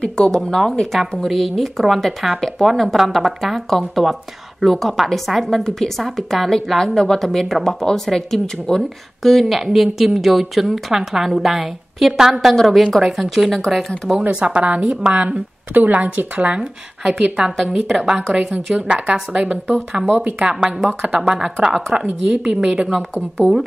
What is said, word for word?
ពីគោលបំណងនៃការពង្រាយនេះគ្រាន់តែថាពាក់ព័ន្ធនឹងប្រតិបត្តិការកងទ័ពលោកក៏បដិសេធមិនពិភាក្សាពីការលេចឡើងនៅវត្តមានរបស់ប្អូនស្រីគឹមចុងអ៊ុនគឺអ្នកនាងគឹមយោជុនខ្លាំងក្លានោះដែរភាពតានតឹងរវាងកូរ៉េខាងជើងនិងកូរ៉េខាងត្បូងនៅសប្តាហ៍នេះបានផ្ទុះឡើងជាខ្លាំងហើយភាពតានតឹងនេះត្រូវបានកូរ៉េខាងជើងដាក់ការស្ដីបន្ទោសថាមកពីការបាញ់បោះខិត្តប័ណ្ណអាក្រក់អាក្រក់និយាយពីមេដឹកនាំកំពូល